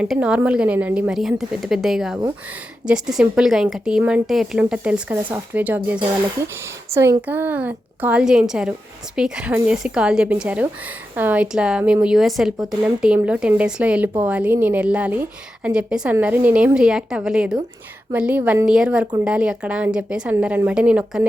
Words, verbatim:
అంటే నార్మల్గానేనండి, మరీ అంత పెద్ద పెద్దవి కావు, జస్ట్ సింపుల్గా. ఇంకా టీమ్ అంటే ఎట్లుంటుందో తెలుసు కదా సాఫ్ట్వేర్ జాబ్ చేసే వాళ్ళకి. సో ఇంకా కాల్ చేయించారు, స్పీకర్ ఆన్ చేసి కాల్ చేయించారు. ఇట్లా మేము యూఎస్ వెళ్ళిపోతున్నాం, టీంలో టెన్ డేస్లో వెళ్ళిపోవాలి, నేను వెళ్ళాలి అని చెప్పేసి అన్నారు. నేనేం రియాక్ట్ అవ్వలేదు. మళ్ళీ వన్ ఇయర్ వరకు ఉండాలి అక్కడ అని చెప్పేసి అన్నారనమాట. నేను ఒక్కనే